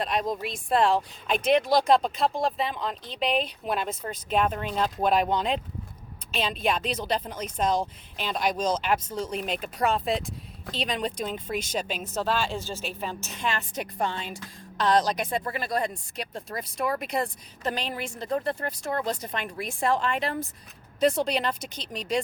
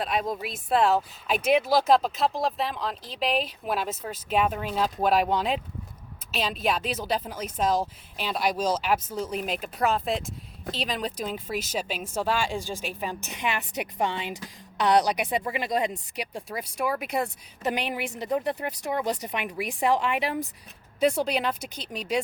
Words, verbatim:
that I will resell. I did look up a couple of them on eBay when I was first gathering up what I wanted. And yeah, these will definitely sell, and I will absolutely make a profit, even with doing free shipping. So that is just a fantastic find. Uh, like I said, we're going to go ahead and skip the thrift store, because the main reason to go to the thrift store was to find resale items. This will be enough to keep me busy.